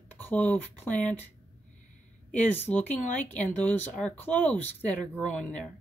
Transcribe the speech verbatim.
clove plant is looking like, and those are cloves that are growing there.